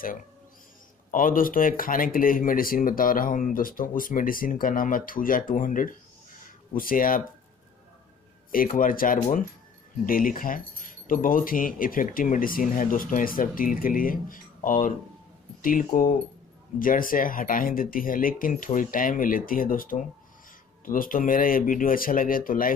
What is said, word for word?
सकते हो। और दोस्तों एक खाने के लिए मेडिसिन बता रहा हूँ दोस्तों, उस मेडिसिन का नाम है थूजा टू हंड्रेड। उसे आप एक बार चार बूंद डेली खाएं तो बहुत ही इफ़ेक्टिव मेडिसिन है दोस्तों ये सब तिल के लिए। और तिल को जड़ से हटा ही देती है, लेकिन थोड़ी टाइम में लेती है दोस्तों। तो दोस्तों मेरा ये वीडियो अच्छा लगे तो लाइक